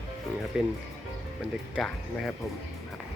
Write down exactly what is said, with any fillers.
นี่ครับเป็นบรรยากาศนะครับผม